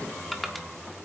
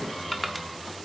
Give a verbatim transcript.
(no speech)